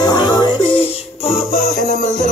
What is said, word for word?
I'm rich, and I'm a little